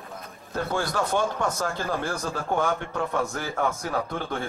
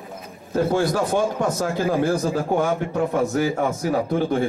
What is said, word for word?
Depois da foto, passar aqui na mesa da Coab para fazer a assinatura do